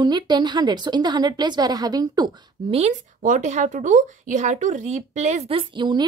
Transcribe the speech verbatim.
you need ten hundred. So in the hundred place we are having two. Means what you have to do? You have to replace this unit